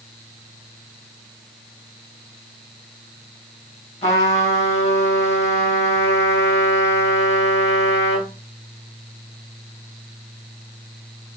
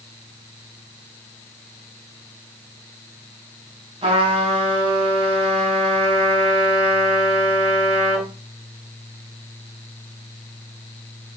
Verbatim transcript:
(no speech)